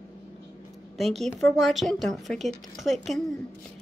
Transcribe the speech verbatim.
Thank you for watching. Don't forget to click and